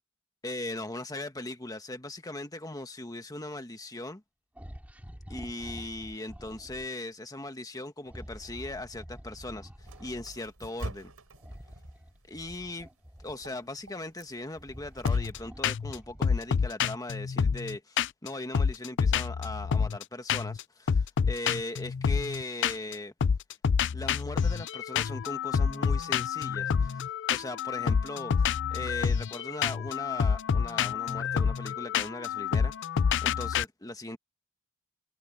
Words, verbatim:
Eh, no, es una saga de películas. Es básicamente como si hubiese una maldición y entonces esa maldición como que persigue a ciertas personas y en cierto orden. Y, o sea, básicamente si bien es una película de terror y de pronto es como un poco genérica la trama de decir de, no, hay una maldición y empiezan a, a matar personas, eh, es que las muertes de las personas son con cosas muy sencillas. O sea, por ejemplo, eh, recuerdo una, una, una, una muerte de una película que era en una gasolinera. Entonces, la siguiente